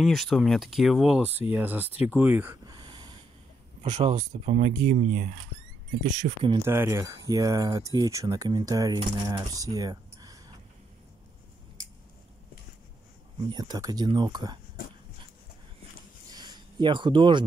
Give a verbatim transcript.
И что у меня такие волосы, я застригу их. Пожалуйста, помоги мне. Напиши в комментариях, я отвечу на комментарии на все. Мне так одиноко. Я художник.